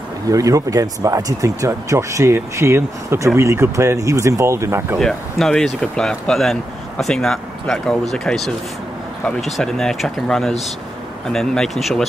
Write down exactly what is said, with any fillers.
You're, you're up against him, but I did think Josh Sheehan looked yeah. a really good player, and he was involved in that goal. Yeah, no, he is a good player, but then I think that that goal was a case of, like we just said in there, tracking runners and then making sure we're